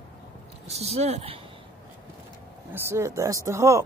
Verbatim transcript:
This is it. That's it. That's the hook.